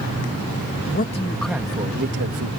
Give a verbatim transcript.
What do you cry for, little fool?